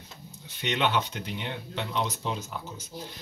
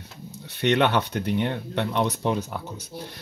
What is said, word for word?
fehlerhafte Dinge beim Ausbau des Akkus.